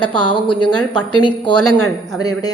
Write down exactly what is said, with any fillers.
പാവം കുഞ്ഞുങ്ങൾ, പട്ടിണി കോലങ്ങൾ അവരെവിടെയാണ്